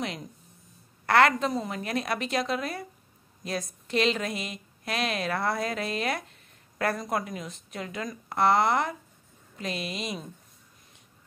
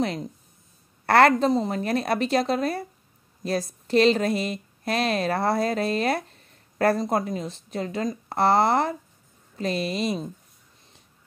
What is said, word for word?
At the moment यानी अभी क्या कर रहे हैं, यस yes, खेल रहे हैं, रहा है, रहे है, present continuous, children are playing.